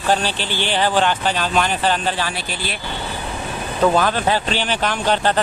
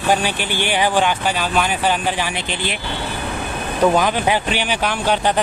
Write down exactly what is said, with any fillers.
करने के लिए है वो रास्ता जहाँ मानेसर अंदर जाने के लिए। तो वहाँ पे फैक्ट्री में काम करता था।